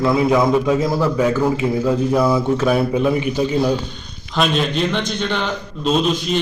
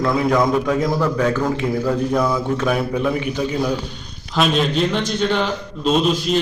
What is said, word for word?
ਉਹਨਾਂ ਨੂੰ ਅੰਜਾਮ ਦਿੱਤਾ ਕਿ ਉਹਨਾਂ ਦਾ ਬੈਕਗਰਾਉਂਡ ਕਿਵੇਂ ਦਾ ਜੀ, ਜਾਂ ਕੋਈ ਕ੍ਰਾਈਮ ਪਹਿਲਾਂ ਵੀ ਕੀਤਾ ਕਿ ਨਾ? ਹਾਂਜੀ ਹਾਂਜੀ, ਇਹਨਾਂ 'ਚ ਜਿਹੜਾ ਦੋ ਦੋਸ਼ੀ